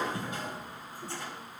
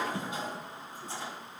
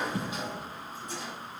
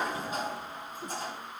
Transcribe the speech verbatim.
(no speech)